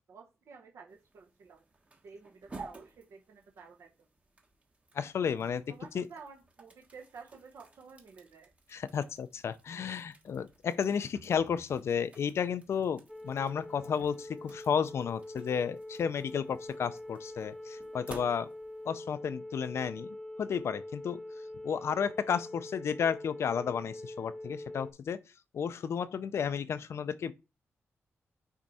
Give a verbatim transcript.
বসকে আমি সাজেস্ট করেছিলাম যে এই মুভিটা অবশ্যই দেখবেন, এটা দারুণ একদম। আসলেই মানে একটু চি আমার মুভি টেস্ট আসলে সবসময় মিলে যায়। আচ্ছা, আচ্ছা। আ একটা জিনিস কি খেয়াল করছো যে এইটা কিন্তু মানে আমরা কথা বলছি খুব সহজ মনে হচ্ছে যে সে মেডিকেল কর্পস এ কাজ করছে। হয়তোবা অস্ত্র হাতে তুলে নেয়নি। হতেই পারে। কিন্তু ও আরো একটা কাজ করছে যেটা আরকি ওকে আলাদা বানাইছে সবার থেকে। সেটা হচ্ছে যে ও শুধুমাত্র কিন্তু আমেরিকান সৈন্যদেরকে